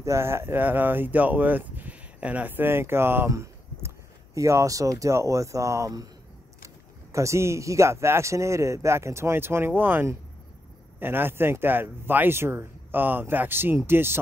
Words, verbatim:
that, that uh, he dealt with, and I think um, he also dealt with, um, because he, he got vaccinated back in twenty twenty-one, and I think that Pfizer uh, vaccine did something.